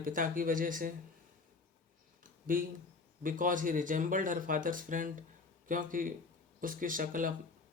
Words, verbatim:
पिता की वजह से। B because he resembled her father's friend, क्योंकि उसकी शक्ल